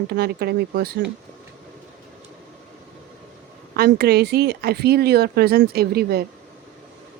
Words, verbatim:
అంటున్నారు ఇక్కడ మీ person. I'm crazy, I feel your presence everywhere.